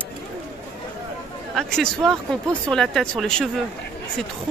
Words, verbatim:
Accessoires qu'on pose sur la tête, sur les cheveux. C'est trop